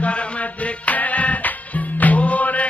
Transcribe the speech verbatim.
कर्म दिखे और